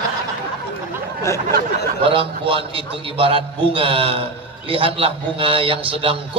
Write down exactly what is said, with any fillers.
Perempuan itu ibarat bunga. Lihatlah bunga yang sedang